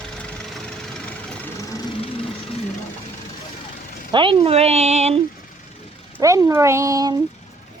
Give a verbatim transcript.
Rain, rain. Rain, rain.